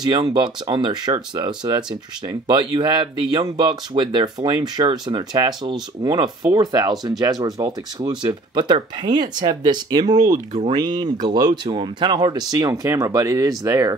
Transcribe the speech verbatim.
Young Bucks on their shirts, though, so that's interesting. But you have the Young Bucks with their flame shirts and their tassels, one of four thousand, Jazzwares Vault exclusive. But their pants have this emerald green glow to them. Kind of hard to see on camera, but it is there.